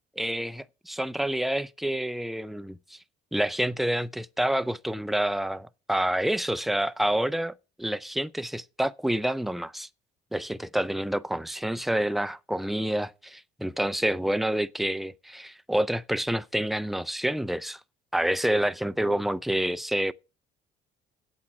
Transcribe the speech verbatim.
Eh, son realidades que mm, la gente de antes estaba acostumbrada a eso. O sea, ahora la gente se está cuidando más. La gente está teniendo conciencia de las comidas. Entonces, bueno, de que otras personas tengan noción de eso. A veces la gente como que se